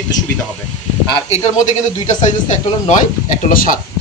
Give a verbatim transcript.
সুবিধা হবে। আর এটার মধ্যে কিন্তু দুইটা সাইজ আছে, একটা হলো নয়, একটা হলো সাত।